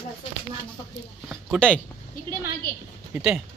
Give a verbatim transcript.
कुठे आहे? इकडे मागे. इथे